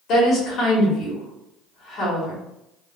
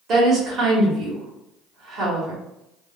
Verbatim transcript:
That is kind of you. However,